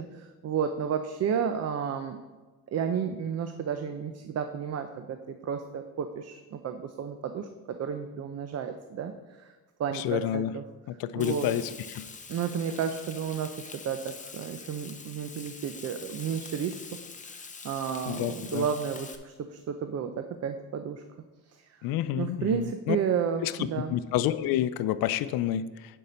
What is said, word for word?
Вот, но вообще, ам, и они немножко даже не всегда понимают, когда ты просто копишь, ну, как бы, условно, подушку, которая не приумножается, да, в плане Всё верно, да. процентов. Вот так и будет Вот. таять. Но это, мне кажется, ну, у нас еще, да, так, еще в менталитете меньше рисков. А, Да, да. главное, вот, чтобы что-то было, да, какая-то подушка. Ну, Мгм, в мгм. Ну, принципе, риск тут да. быть разумный, как бы посчитанный.